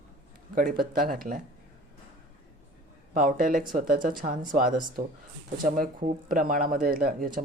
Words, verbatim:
कढीपत्ता घातला आहे. पावट्याला एक स्वतःचा छान स्वाद असतो, त्याच्यामुळे खूप प्रमाणामध्ये याच्यामध्ये